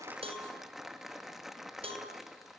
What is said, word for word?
(no speech)